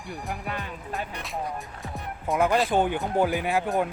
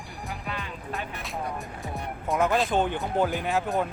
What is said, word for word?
อยู่ข้างล่างใต้แผ่นทองของเราก็จะโชว์อยู่ข้างบนเลยนะครับทุกคน